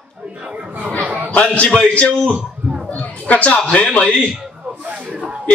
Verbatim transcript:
hành chỉ bảy châu các cha phê mấy